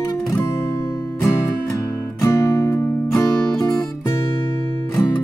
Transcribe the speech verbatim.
(no speech)